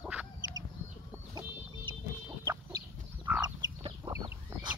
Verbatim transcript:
(no speech)